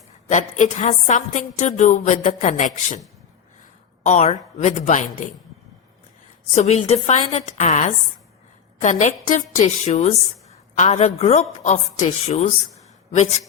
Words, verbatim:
that it has something to do with the connection or with binding. So we'll define it as connective tissues are a group of tissues which